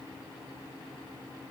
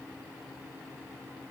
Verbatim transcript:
(no speech)